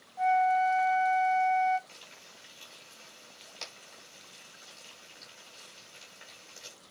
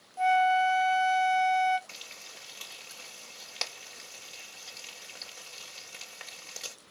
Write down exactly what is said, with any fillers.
(no speech)